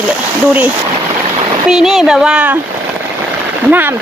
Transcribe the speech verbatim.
ดูดิปีนี้แบบว่าน้ำ